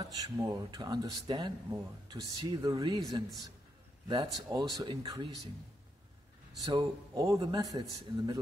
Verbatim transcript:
touch more, to understand more, to see the reasons, that's also increasing. So all the methods in the Middle